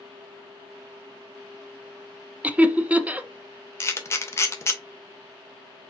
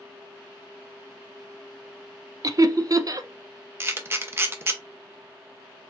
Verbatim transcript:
(no speech)